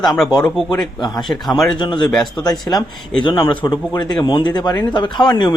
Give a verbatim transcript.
আমরা বড় পুকুরে হাঁসের খামারের জন্য যে ব্যস্ততায় ছিলাম, এই জন্য আমরা ছোট পুকুরের দিকে মন দিতে পারিনি। তবে খাওয়ার নিয়মিত